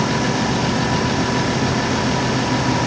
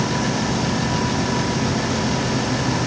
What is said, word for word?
(no speech)